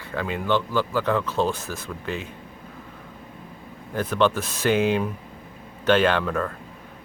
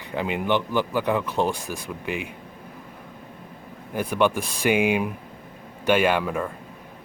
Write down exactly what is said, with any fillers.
I mean, look, look, look how close this would be. It's about the same diameter.